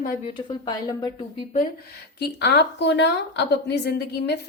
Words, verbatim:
my beautiful pile number two people कि आपको ना अब अपनी ज़िंदगी में